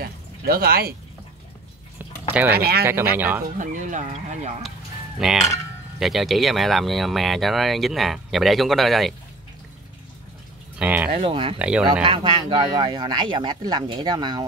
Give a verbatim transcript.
Được rồi. Cái mè, cái cái mè nhỏ. Hình như là hơi nhỏ. Nè, giờ cho chỉ cho mẹ làm mè cho nó dính nè. Giờ mẹ để xuống có nơi đây. Nè. Để luôn hả? Để vô rồi, nè. Khoan khoan rồi rồi hồi nãy giờ mẹ tính làm vậy đó mà